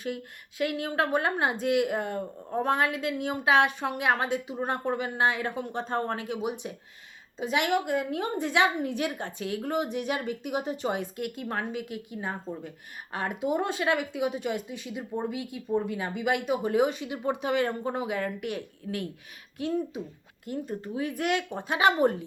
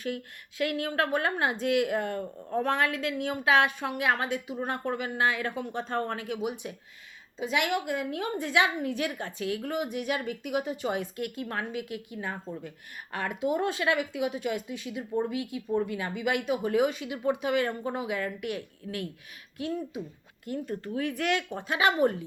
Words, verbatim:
সেই সেই নিয়মটা বললাম না যে অবাঙালিদের নিয়মটার সঙ্গে আমাদের তুলনা করবেন না, এরকম কথাও অনেকে বলছে। তো যাই হোক, নিয়ম যে যার নিজের কাছে, এগুলো যে যার ব্যক্তিগত চয়েস, কে কি মানবে কে কি না করবে। আর তোরও সেটা ব্যক্তিগত চয়েস, তুই সিঁদুর পরবি কি পরবি না। বিবাহিত হলেও সিঁদুর পরতে হবে এরকম কোনো গ্যারান্টি নেই। কিন্তু কিন্তু তুই যে কথাটা বললি